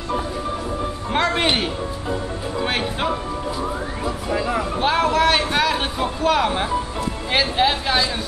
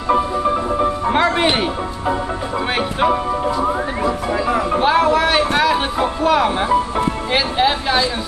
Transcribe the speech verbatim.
Maar Willy, hoe weet je toch? Dat is mijn naam. Waar wij eigenlijk voor kwamen, is, heb jij een